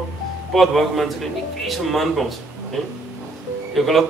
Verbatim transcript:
पद भएको मान्छेले निकै सम्मान पाउँछ है। यो गलत